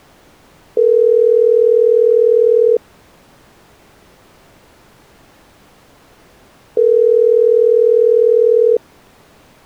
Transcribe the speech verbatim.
(no speech)